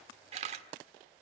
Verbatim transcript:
(no speech)